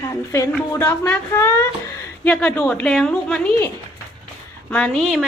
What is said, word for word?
หันเฟนบูลด็อกนะคะอย่ากระโดดแรงลูกมานี่มานี่มา